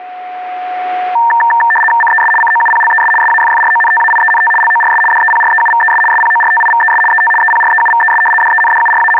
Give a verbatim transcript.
(no speech)